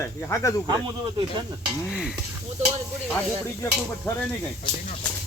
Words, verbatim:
હાગા દુખે આમ તો તો છે ને હું તો ઓરી ગુડી આ ગુડી જે કોઈ ઠરે નહીં કઈ